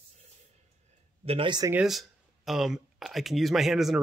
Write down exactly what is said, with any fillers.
The nice thing is, um, I can use my hand as an